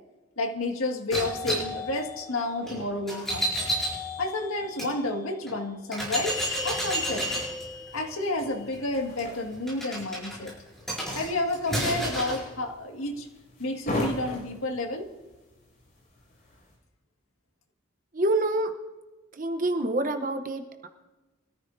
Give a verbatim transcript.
like nature's way of saying, rest now, tomorrow will come. I sometimes wonder which one, sunrise or sunset, actually has a bigger impact on mood and mindset. Have you ever compared about how each makes you feel on a deeper level? You know, thinking more about it,